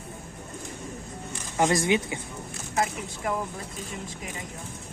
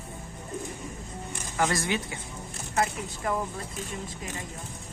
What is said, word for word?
А ви звідки? Харківська область, Ізюмський район.